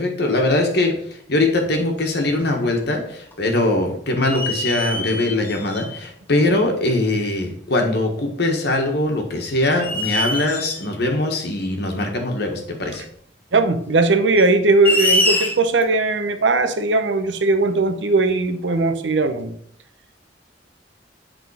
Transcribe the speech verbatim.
Perfecto, la verdad es que yo ahorita tengo que salir una vuelta, pero qué malo que sea breve la llamada. Pero eh, cuando ocupes algo, lo que sea, me hablas, nos vemos y nos marcamos luego, si te parece. Ya, pues, gracias Luis, ahí, te, ahí cualquier cosa que me pase, digamos, yo sé que cuento contigo y podemos seguir hablando.